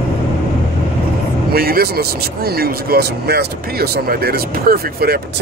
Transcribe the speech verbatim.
when you listen to some screw music or some Master P or something like that, it's perfect for that particular